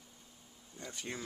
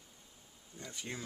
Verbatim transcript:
In a few